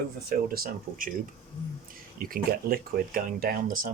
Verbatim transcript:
overfilled a sample tube, you can get liquid going down the sample